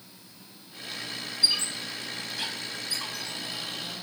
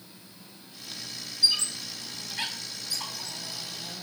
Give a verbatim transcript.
(no speech)